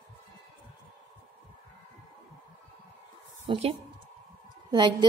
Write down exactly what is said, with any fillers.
Okay, like this.